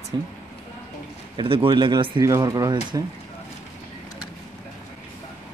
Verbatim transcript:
এটাতে gorilla glass three ব্যবহার করা হয়েছে।